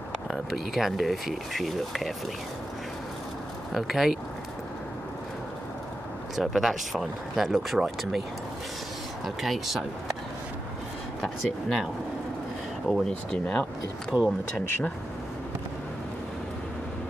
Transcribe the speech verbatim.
uh, but you can do if you, if you look carefully. Okay. So, but that's fine. That looks right to me. Okay, so that's it. Now, all we need to do now is pull on the tensioner.